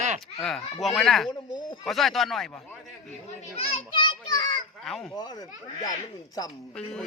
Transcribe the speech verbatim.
เออเออบวงไว้นะขอซอยตอนหน่อยบ่เอาอย่ามันซ้ำ